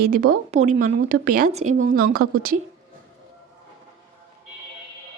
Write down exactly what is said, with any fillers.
দিয়ে দেব পরিমাণ মতো পেঁয়াজ এবং লঙ্কা কুচি।